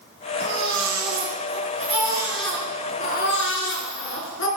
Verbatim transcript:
(no speech)